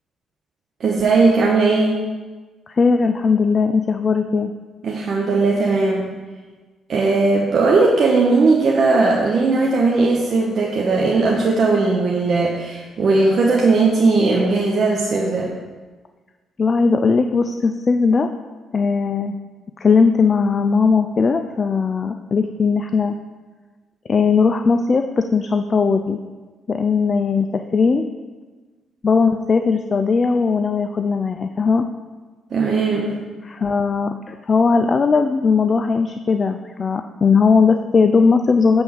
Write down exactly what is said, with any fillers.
ازيك عاملة ايه؟ خير الحمد لله، انتي اخبارك ايه؟ الحمد لله تمام. أه بقولك كلميني كده. قوليلي ناوية تعملي ايه الصيف ده كده؟ ايه الأنشطة وال... وال... والخطط اللي انتي مجهزاها للصيف ده؟ والله عايزه اقول لك، بصي الصيف ده آه اتكلمت مع ماما وكده، فقالت لي ان احنا آه نروح مصيف بس مش هنطول، لان مسافرين. بابا مسافر السعوديه وناوي ياخدنا معاه، فاهمه؟ تمام. ف... فهو على الاغلب الموضوع هيمشي كده، فان هو بس يا دوب مصيف صغير